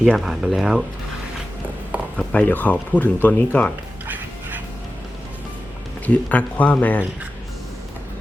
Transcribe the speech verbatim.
ทุกอย่างผ่านไปแล้วต่อไปเดี๋ยวขอพูดถึงตัวนี้ก่อนคือ Aquaman